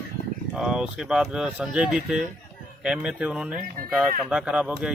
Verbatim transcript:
उसके बाद संजय भी थे, कैम्प में थे, उन्होंने उनका कंधा खराब हो गया।